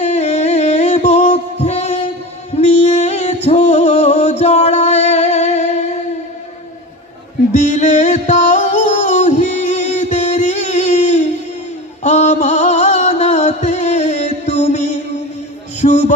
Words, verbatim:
বক্ষে নিয়েছো জড়ায়ে দিলে তাওহীদেরি আমানাতে তুমি শুভ